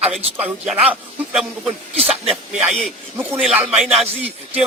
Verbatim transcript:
avec l'histoire de là, nous faisons qui ça neuf mais nous connaissons l'Allemagne nazie.